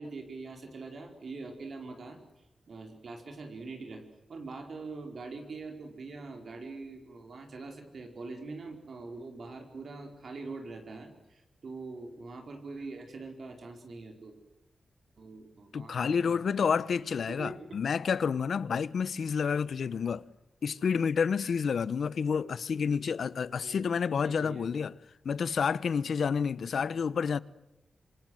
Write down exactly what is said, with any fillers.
थी कि यहाँ से चला जा, ये अकेला मत आ, क्लास के साथ यूनिटी रख। और बात गाड़ी की है तो भैया गाड़ी वहाँ चला सकते हैं। कॉलेज में ना वो बाहर पूरा खाली रोड रहता है, तो वहाँ पर कोई भी एक्सीडेंट का चांस नहीं है। तो, तो तू वहाँ पर खाली रोड पे तो और तेज चलाएगा। मैं क्या करूंगा ना, बाइक में सीज लगा के तुझे दूंगा, स्पीड मीटर में सीज लगा दूंगा कि वो अस्सी के नीचे, अ- अ- अस्सी तो मैंने बहुत ज्यादा बोल दिया। मैं तो साठ के नीचे जाने नहीं, साठ के ऊपर जाने